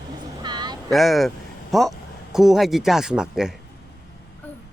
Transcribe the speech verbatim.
สุดท้ายเออเพราะครูให้จีจ้าสมัครไง